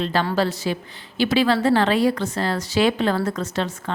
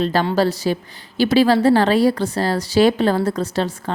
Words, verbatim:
dumbbell shape இப்படி வந்து நிறைய கிறிஸ் ஷேப்பில் வந்து கிறிஸ்டல்ஸ்